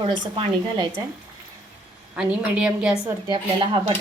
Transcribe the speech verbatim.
थोडंसं पाणी घालायचं आहे आणि मीडियम गॅसवरती आपल्याला हा बटाटा